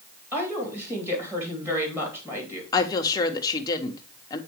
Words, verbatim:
I don't think it hurt him very much, my dear. I feel sure that she didn't. And